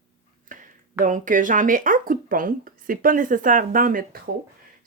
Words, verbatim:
Donc, j'en mets un coup de pompe. C'est pas nécessaire d'en mettre trop.